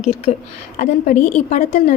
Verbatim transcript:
இருக்கு. அதன்படி இப்படத்தில்